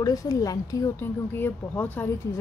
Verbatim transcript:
थोड़े से लेंथी होते हैं क्योंकि ये बहुत सारी चीज़ें